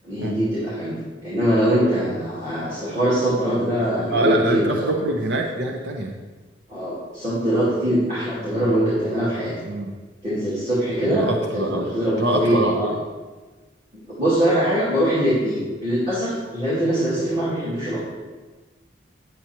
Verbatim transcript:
دي تبقى حلوه، انما لو انت اصل حوار الصد رد ده اه لا، ده انت ممكن. بتخرج هناك دي حاجة تانية. اه صد رد دي من احلى التجارب اللي ممكن تعملها في حياتك. مم. تنزل الصبح كده وتبقى وأطلع بتضرب وأطلع طريق. العربية. بص بقى على حاجه، بروح الاثنين للاسف غالبيه الناس اللي بتسافر معاهم ما بيحبوش العمر.